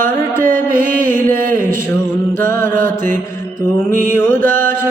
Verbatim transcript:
আর টেবিলে সন্ধ্যারাতে তুমি উদাস